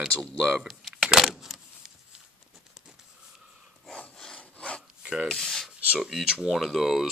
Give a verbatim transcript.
It's eleven. Okay. Okay. So each one of those